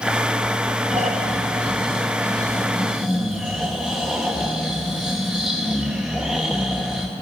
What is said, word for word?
(no speech)